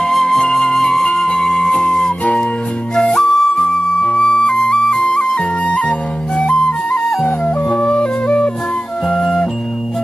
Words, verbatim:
(no speech)